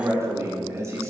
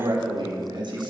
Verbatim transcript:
correctly in N C